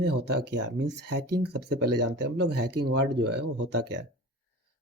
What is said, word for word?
में होता क्या मीन्स हैकिंग सबसे पहले जानते हैं हम लोग हैकिंग वर्ड जो है वो होता क्या है।